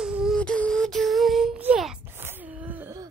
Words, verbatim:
Yes.